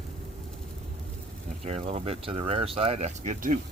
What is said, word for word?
If they're a little bit to the rare side, that's good too.